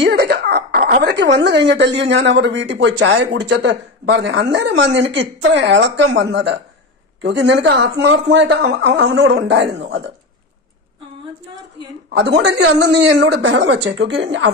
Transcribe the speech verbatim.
ഈ ഇടയ്ക്ക് അവരൊക്കെ വന്നു കഴിഞ്ഞിട്ടല്ലയോ ഞാൻ അവരുടെ വീട്ടിൽ പോയി ചായ കുടിച്ചിട്ട് പറഞ്ഞു, അന്നേരം വന്ന് എനിക്ക് ഇത്ര ഇളക്കം വന്നത്. ക്യോക്കി നിനക്ക് ആത്മാർത്ഥമായിട്ട് അവനോട് ഉണ്ടായിരുന്നു അത്. അതുകൊണ്ടല്ലേ അന്ന് നീ എന്നോട് ബഹളം വെച്ചേ. ക്യോക്കി